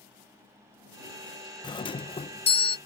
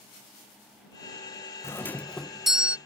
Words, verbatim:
(no speech)